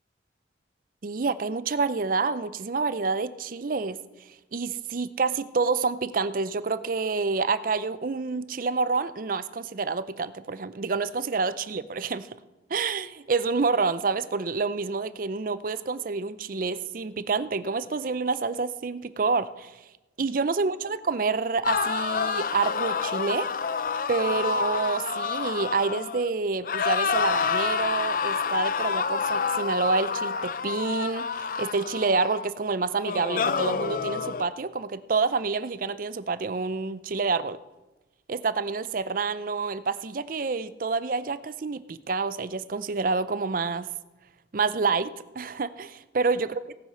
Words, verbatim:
Sí, acá hay mucha variedad, muchísima variedad de chiles. Y sí, casi todos son picantes. Yo creo que acá hay un chile morrón no es considerado picante, por ejemplo. Digo, no es considerado chile, por ejemplo. Es un morrón, ¿sabes? Por lo mismo de que no puedes concebir un chile sin picante. ¿Cómo es posible una salsa sin picor? Y yo no soy mucho de comer así harto de chile, pero sí, hay desde, pues ya ves, el habanero, está de por allá por Sin- Sinaloa el chiltepín, está el chile de árbol, que es como el más amigable, que todo el mundo tiene en su patio, como que toda familia mexicana tiene en su patio un chile de árbol. Está también el serrano, el pasilla que todavía ya casi ni pica, o sea, ya es considerado como más, más light, pero yo creo que